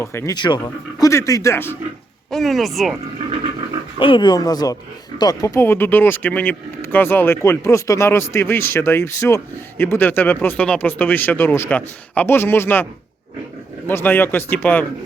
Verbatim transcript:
Нічого. Куди ти йдеш? Ану назад. Ану бігом назад. Так, по поводу дорожки мені казали, Коль, просто нарости вище, да і все, і буде в тебе просто-напросто вища дорожка. Або ж можна, можна якось, типа,